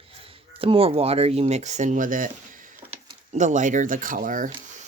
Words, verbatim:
The more water you mix in with it, the lighter the color.